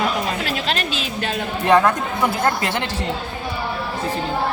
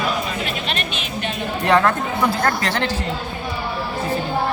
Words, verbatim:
Penunjukannya di dalam. Ya, nanti tunjukkan biasanya di sini. Di sini.